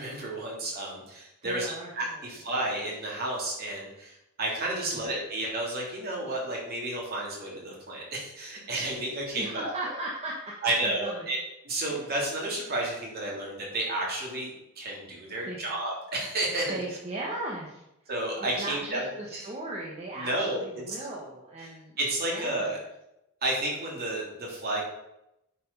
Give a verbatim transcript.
remember once, um, there was a pasty No. fly in the house, and I kinda just let it Mhm. be, and I was like, "You know what? Like, maybe he'll find his way to the plant." And I think I came back I I know, love it. and so that's another surprising thing that I learned, that they actually can do their They job, and they yes. so I It's not came just down a story, they No, actually it's will, and it's like yeah. a I think when the the fly